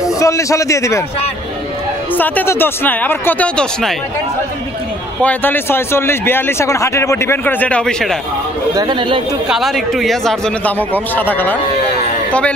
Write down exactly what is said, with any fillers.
চল্লিশ হলে দিয়ে দিবেন। সাথে তো দোষ নাই, আবার কতও দোষ নাই। পঁয়তাল্লিশ, ছয়চল্লিশ, বিয়াল্লিশ, এখন হাটের উপর ডিপেন্ড করে যেটা হবে সেটা। দেখেন এগুলো একটু কালার একটু ইয়ে, যার জন্য দামও কম, সাদা কালার। তবে